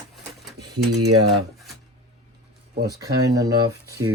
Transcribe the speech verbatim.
he uh, was kind enough to